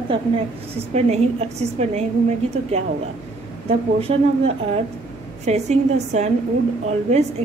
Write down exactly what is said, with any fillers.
तो अपने एक्सिस पर नहीं एक्सिस पर नहीं घूमेगी तो क्या होगा? The portion of the earth facing the sun would always